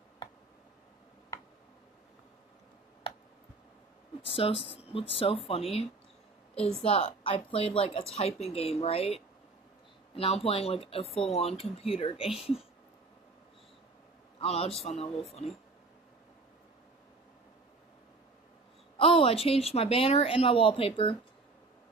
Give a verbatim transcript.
So, what's so funny is that I played, like, a typing game, right? And now I'm playing, like, a full-on computer game. I don't know, I just found that a little funny. Oh, I changed my banner and my wallpaper.